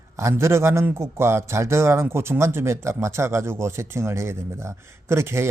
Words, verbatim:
안 들어가는 곳과 잘 들어가는 그 중간쯤에 딱 맞춰 가지고 세팅을 해야 됩니다. 그렇게 해야